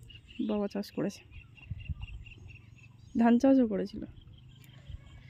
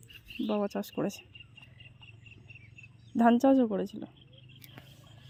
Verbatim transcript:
বাবা চাষ করেছে, ধান চাষও করেছিল।